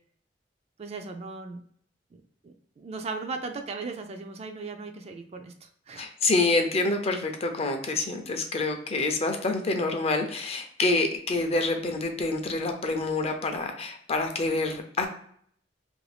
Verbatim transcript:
Pues eso, no nos abruma tanto que a veces hasta decimos: "Ay, no, ya no hay que seguir con esto". Sí, entiendo perfecto cómo te sientes. Creo que es bastante normal que que de repente te entre la premura para para querer ac